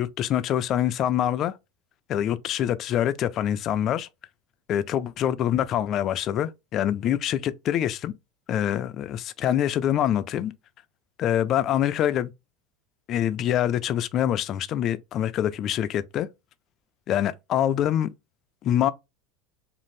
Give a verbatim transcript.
yurt dışına çalışan insanlarda ya da yurt dışıyla ticaret yapan insanlar e, çok zor durumda kalmaya başladı. Yani büyük şirketleri geçtim. E, kendi yaşadığımı anlatayım. E, ben Amerika ile e, bir yerde çalışmaya başlamıştım. Bir Amerika'daki bir şirkette. Yani aldığım ma